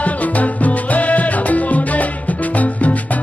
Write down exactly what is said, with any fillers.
(no speech)